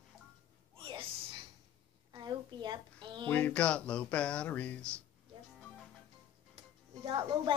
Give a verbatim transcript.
Yes. I will be up and... We've got low batteries. Yep. We got low batteries.